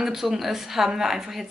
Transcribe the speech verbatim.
angezogen ist, haben wir einfach jetzt